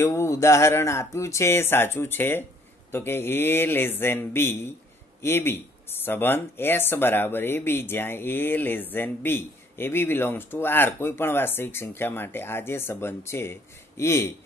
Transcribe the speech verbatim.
એવું ઉદાહરણ આપ્યું છે સાચું છે તો કે એ લેસ ધેન બી એ બી સંબંધ એસ બરાબર એ બી જ્યાં એ less than B A B belongs to R કોઈ પણ વાસ્તવિક સંખ્યા માટે આ જે સંબંધ છે એ